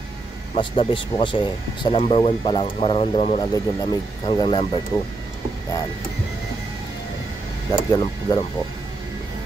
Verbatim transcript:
Mas the best po kasi sa number one pa lang mararamdaman mo agad yung lamig hanggang number two. Yan. That ganun, ganun po.